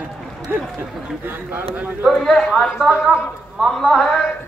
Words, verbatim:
तो ये आस्था का मामला है।